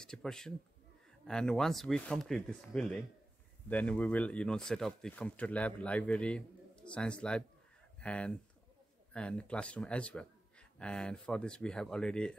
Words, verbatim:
sixty percent. And once we complete this building, then we will, you know, set up the computer lab, library, science lab, and and classroom as well. And for this we have already